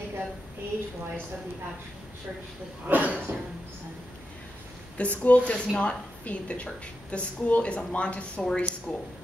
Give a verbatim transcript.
Of age-wise of the actual church, the sermons? The school does not feed the church. The school is a Montessori school.